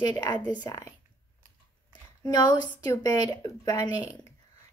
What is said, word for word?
did at the side. No stupid running.